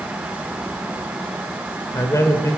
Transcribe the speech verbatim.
I'd rather think